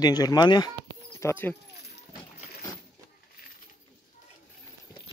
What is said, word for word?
din Germania. Uitați-l.